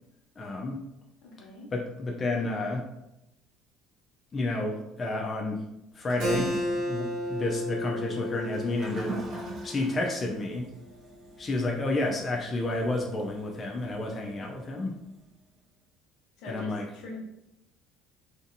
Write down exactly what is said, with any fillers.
Um, but but then, uh, you know, uh, on Friday, this the conversation with her and Yasmin ended. She texted me. She was like, "Oh yes, actually, I was bowling with him and I was hanging out with him." So And I'm like, true.